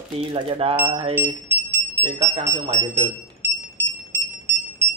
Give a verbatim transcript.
như Lazada hay trên các trang thương mại điện tử.